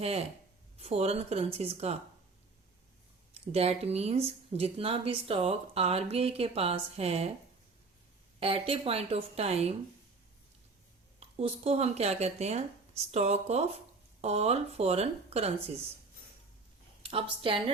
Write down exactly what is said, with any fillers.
है foreign currencies का। That means जितना भी स्टॉक आरबीआई के पास है eight A point of time, उसको हम क्या कहते हैं, stock of all foreign currencies. अब स्टैंडर्ड